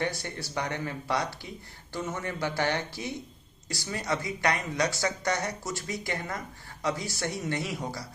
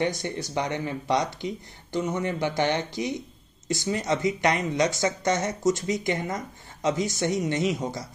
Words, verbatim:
से इस बारे में बात की तो उन्होंने बताया कि इसमें अभी टाइम लग सकता है, कुछ भी कहना अभी सही नहीं होगा।